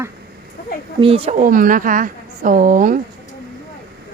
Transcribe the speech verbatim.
มีชะอมนะคะสอง